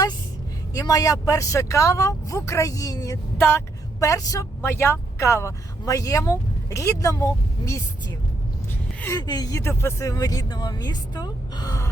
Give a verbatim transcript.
І моя перша кава в Україні. Так, перша моя кава в моєму рідному місті. Їду по своєму рідному місту.